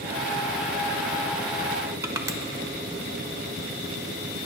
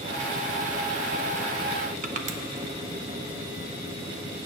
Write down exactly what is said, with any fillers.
(no speech)